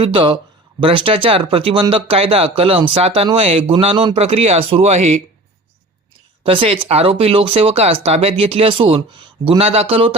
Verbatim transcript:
विरुद्ध भ्रष्टाचार प्रतिबंधक कायदा कलम सात अन्वये गुन्हा नोंद प्रक्रिया सुरू आहे। तसेच आरोपी लोकसेवकास ताब्यात घेतले असून गुन्हा दाखल होता